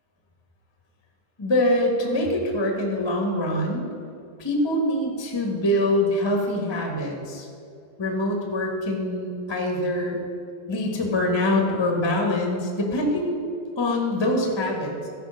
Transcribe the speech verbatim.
But to make it work in the long run, people need to build healthy habits. Remote work can either lead to burnout or balance, depending on those habits.